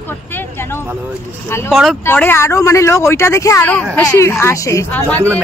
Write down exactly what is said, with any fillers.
করতে যেন পরে আরো মানে লোক ওইটা দেখে আরো বেশি আসে।